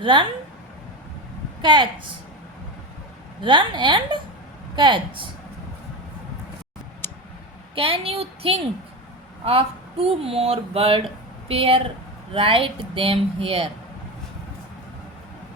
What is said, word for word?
run, catch, run and catch. Can you think of two more bird pair? Write them here.